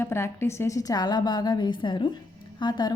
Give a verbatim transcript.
Practice చేసి చాలా బాగా వేశారు. ఆ తర్వాత